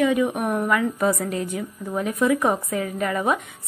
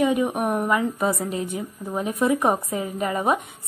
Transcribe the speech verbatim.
ഒരു വൺ പെർസെൻറ്റേജും അതുപോലെ ഫെറിക് ഓക്സൈഡിൻ്റെ അളവ്